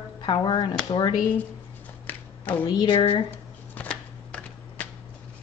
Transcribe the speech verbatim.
power and authority, a leader,